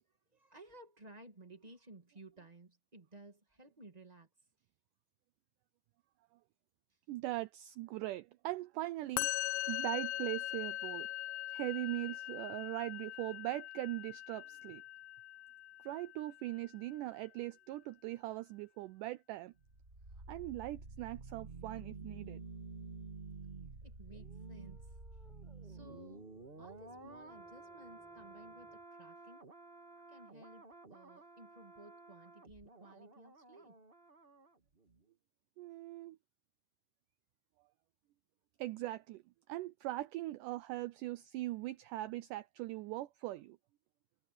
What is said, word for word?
I have tried meditation few times. It does help me relax. That's great. And finally, diet plays a role. Heavy meals uh, right before bed can disturb sleep. Try to finish dinner at least two to three hours before bedtime, and light snacks are fine if needed. It makes sense. So, all these small adjustments combined with the tracking can help uh, improve both quantity and quality of sleep. Hmm, exactly. And tracking uh, helps you see which habits actually work for you.